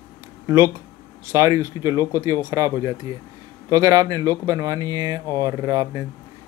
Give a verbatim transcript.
Look, सारी उसकी जो लुक होती है वो ख़राब हो जाती है। तो अगर आपने लुक बनवानी है और आपने